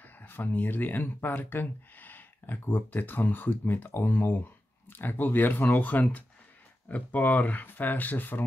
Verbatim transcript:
van hierdie inperking. Ek hoop dit gaan goed met almal. Ek wil weer vanoggend 'n paar verse vir